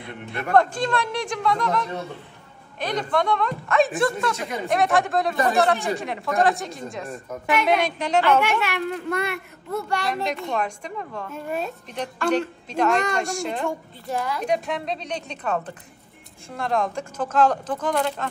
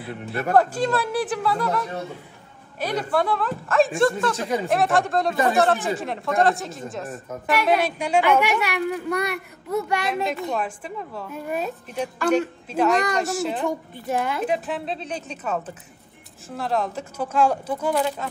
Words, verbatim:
Bak. Bakayım anneciğim bana bak. Elif bana bak. Ay çok tatlı. Evet hadi böyle bir fotoğraf çekinelim. Fotoğraf çekineceğiz. Evet, pembe renk neler oldu? Arkadaşlar bu pembe kuars değil mi bu? Evet. Bir de bilek, bir de ay taşı. Çok güzel. Bir de pembe bileklik aldık. Şunları aldık. Toka, toka olarak